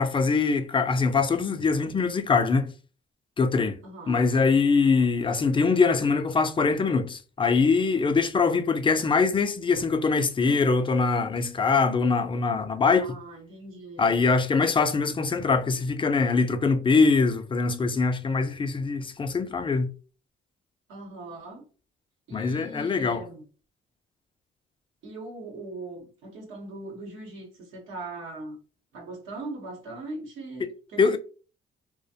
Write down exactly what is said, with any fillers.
pra fazer, ca- assim, eu faço todos os dias vinte minutos de cardio, né? Que eu treino. Aham. Mas aí, assim, tem um dia na semana que eu faço quarenta minutos. Aí eu deixo pra ouvir podcast mais nesse dia, assim, que eu tô na esteira, ou eu tô na, na escada, ou na, ou na, na bike. Ah, entendi. Aí eu acho que é mais fácil mesmo se concentrar, porque você fica, né, ali trocando peso, fazendo as coisinhas, acho que é mais difícil de se concentrar mesmo. Aham. Mas é, é E, legal. e o, o- a questão do, do jiu-jitsu, você tá, tá gostando bastante? Que que... Eu,